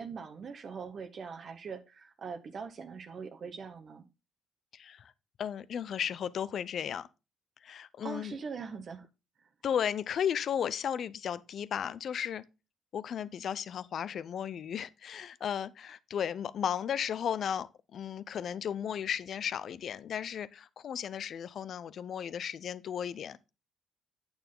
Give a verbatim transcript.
忙的时候会这样，还是，呃，比较闲的时候也会这样呢？嗯，任何时候都会这样。哦，是嗯。这个样子。对，你可以说我效率比较低吧，就是我可能比较喜欢划水摸鱼。呃，对，忙忙的时候呢，嗯，可能就摸鱼时间少一点，但是空闲的时候呢，我就摸鱼的时间多一点。